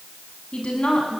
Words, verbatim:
He did not